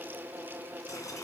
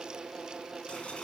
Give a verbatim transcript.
(no speech)